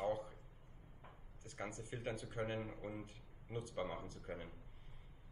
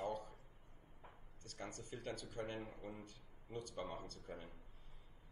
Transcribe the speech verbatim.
auch das Ganze filtern zu können und nutzbar machen zu können.